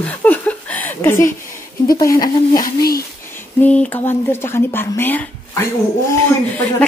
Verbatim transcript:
Kasi hindi pa yan alam ni Anay, ni Kawander tsaka ni Farmer. Ay, oo, hindi pa yan.